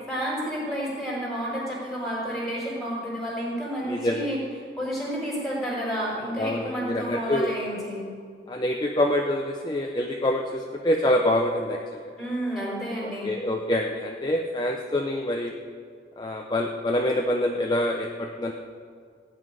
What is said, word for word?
ఫ్యాన్స్‌కి రిప్లై ఇస్తే ఎంత బావుంటది చక్కగా వాళ్ళతో రిలేషన్ బావుంటుంది. వాళ్ళు ఇంకా మంచి నిజమే. పొజిషన్‌కి తీసుకెళ్తారు గదా! ఇంకా ఎక్కువ అవును. మందితో మీరన్నట్టు ఫాలో చేయించి. ఆ నెగెటివ్ కామెంట్ వదిలేసి హెల్తీ కామెంట్స్ చూసుకుంటే చాలా బాగుంటుంది యాక్చువల్‌గా. హ్మ్. అంతే అండి. ఓకే. ఓకే అండి. అంటే ఫ్యాన్స్‌తోని మరి ఆహ్, బల్ బలమైన బంధం ఎలా ఏర్పడుతుందంటే